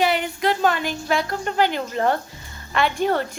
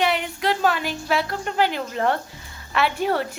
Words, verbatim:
Guys good morning welcome to my new vlog. आज ही होची